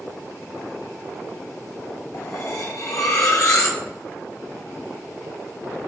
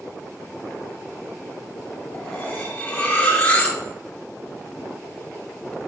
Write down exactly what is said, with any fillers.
(no speech)